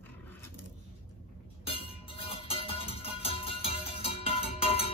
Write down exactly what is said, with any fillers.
(no speech)